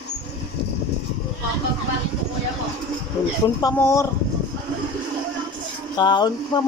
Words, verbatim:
Pun pamor. Kaon pa mo.